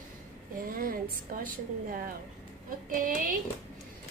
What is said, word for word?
Yan, squash lang daw. Okay.